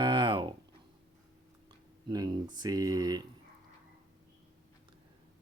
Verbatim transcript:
ก้า หนึ่ง สี่